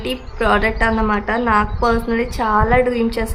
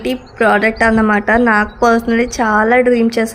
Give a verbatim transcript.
ఈ ప్రోడక్ట్ అన్నమాట. నాకు పర్సనలీ చాలా డ్రీమ్ చేశాను